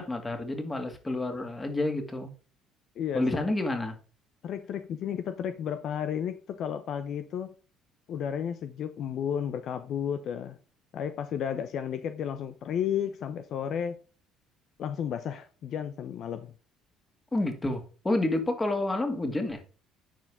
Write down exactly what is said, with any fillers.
matahari, jadi males keluar aja gitu. Iya Kalau di sih. sana gimana? Terik-terik di sini kita terik beberapa hari ini tuh kalau pagi itu udaranya sejuk, embun, berkabut ya. Tapi pas sudah agak siang dikit dia langsung terik sampai sore langsung basah hujan sampai malam. Oh gitu. Oh di Depok kalau malam hujan ya?